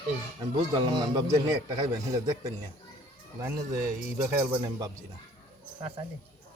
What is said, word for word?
আমি বুঝলাম না, আমি ভাবছি একটা খাইবেন, দেখবেন না, মানে যে ইবা খাইলবেন আমি ভাবছি না।